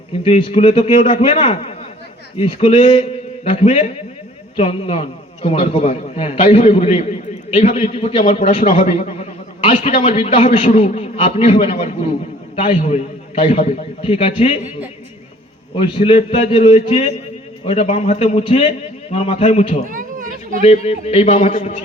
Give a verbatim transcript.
কিন্তু স্কুলে তো কেউ ডাকবে না, স্কুলে ডাকবে চন্দন কুমার কুমার। তাই হবে গুরুদেব, এইভাবে রীতিমতো আমার পড়াশোনা হবে। আজ থেকে আমার বিদ্যা হবে শুরু, আপনি হবেন আমার গুরু। তাই হবে, তাই হবে। ঠিক আছে, ওই সিলেটটা যে রয়েছে ওইটা বাম হাতে মুছে তোমার মাথায় মুছো। এই বাম হাতে মুছে